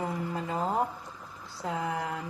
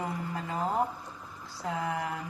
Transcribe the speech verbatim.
Yung manok sa